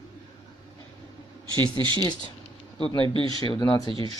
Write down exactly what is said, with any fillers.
шість і шість. Тут найбільший одинадцять і чотири.